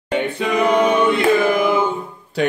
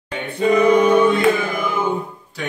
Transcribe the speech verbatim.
To you.